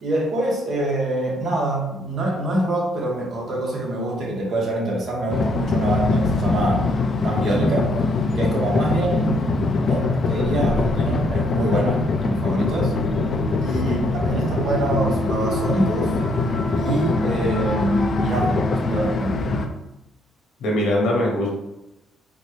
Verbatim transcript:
Y después, eh, nada, no, es- no es rock, pero me- otra cosa que me gusta y que te puede llegar a interesar, me gusta mucho una banda que se llama Ambiótica, que es como más bien pop, te diría, argentino, es muy buena, de mis favoritos. Y también están buenos Babasónicos y eh, Miranda, por ejemplo. De Miranda me gusta.